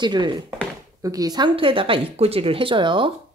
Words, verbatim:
를 여기 상토에다가 입고지를 해줘요.